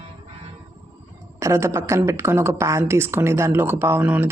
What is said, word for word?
తర్వాత పక్కన పెట్టుకొని ఒక ప్యాన్ తీసుకొని దాంట్లో ఒక పావు నూనె